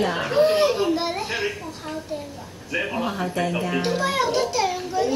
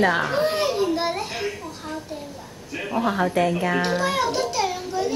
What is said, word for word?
嗱，原來咧學校掟㗎。我學校掟㗎。點解有得掟㗎？